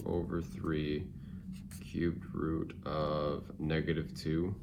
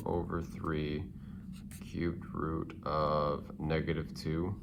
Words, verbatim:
over three cubed root of negative two.